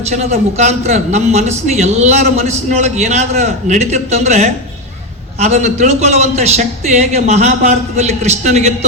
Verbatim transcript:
ವಚನದ ಮುಖಾಂತರ ನಮ್ಮ ಮನಸ್ಸಿನ ಎಲ್ಲರ ಮನಸ್ಸಿನೊಳಗೆ ಏನಾದರೂ ನಡೀತಿತ್ತಂದರೆ ಅದನ್ನು ತಿಳ್ಕೊಳ್ಳುವಂಥ ಶಕ್ತಿ ಹೇಗೆ ಮಹಾಭಾರತದಲ್ಲಿ ಕೃಷ್ಣನಿಗಿತ್ತು